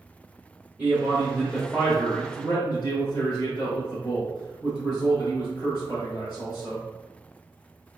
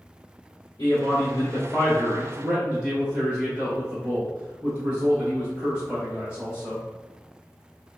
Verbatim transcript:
Ieamani, the fighter, threatened to deal with her as he had dealt with the bull, with the result that he was cursed by the goddess also.